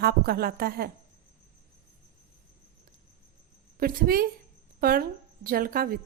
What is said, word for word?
आप कहलाता है। पृथ्वी पर जल का